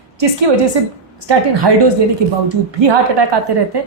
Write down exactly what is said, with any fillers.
जिसकी वजह से स्टैटिन हाई डोज लेने के बावजूद भी हार्ट अटैक आते रहते हैं।